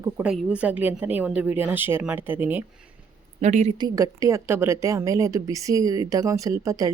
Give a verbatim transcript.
ಕೂಡ ಯೂಸ್ ಆಗಲಿ ಅಂತಲೇ ಈ ಒಂದು ವಿಡಿಯೋನ ಶೇರ್ ಮಾಡ್ತಾ ಇದ್ದೀನಿ. ನೋಡಿ ಈ ರೀತಿ ಗಟ್ಟಿ ಆಗ್ತಾ ಬರುತ್ತೆ. ಆಮೇಲೆ ಅದು ಬಿಸಿ ಇದ್ದಾಗ ಒಂದು ಸ್ವಲ್ಪ ತೆಳ್ಳ